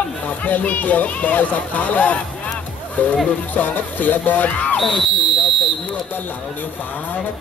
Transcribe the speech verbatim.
แค่ลูกเดียวครับบอยสับขาหลอกโดนลุมสองครับเสียบอลได้ทีแล้วไปรวบด้านหลังนิ้วฟ้าครับ